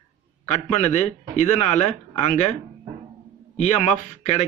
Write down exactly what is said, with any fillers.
Cut பண்ணுது. இதனால் அங்கே இஎம்எஃப் கிடைக்கும்.